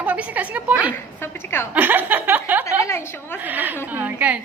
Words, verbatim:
Buat bisnes kat Singapura ni? Siapa cakap? Tak adalah, insyaAllah senang. Ha, kan?